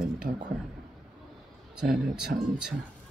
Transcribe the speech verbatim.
一大块，再来铲一铲。